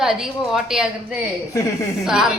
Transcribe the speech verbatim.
அதிகமா ஓட்டையாகிறது சார்